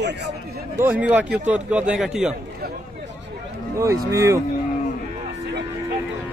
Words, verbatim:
Dois mil aqui o todo que eu tenho aqui, ó. Dois mil.